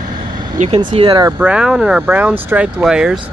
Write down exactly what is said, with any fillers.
You can see that our brown and our brown striped wires